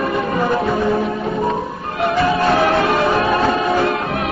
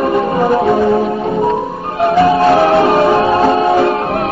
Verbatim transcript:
(no speech)